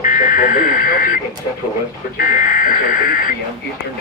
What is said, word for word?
Central Boone County in central West Virginia until eight p m Eastern